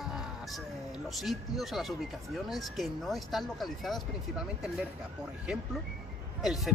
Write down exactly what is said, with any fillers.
eh, los sitios, las ubicaciones que no están localizadas principalmente en Lerca. Por ejemplo, el